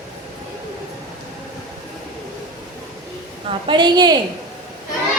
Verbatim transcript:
हाँ पढ़ेंगे।